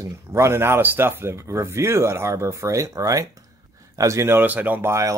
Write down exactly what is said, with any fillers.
running out of stuff to review at Harbor Freight, right? As you notice, I don't buy a lot.